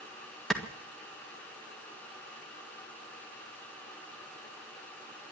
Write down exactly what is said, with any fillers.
(no speech)